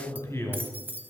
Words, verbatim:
Hier.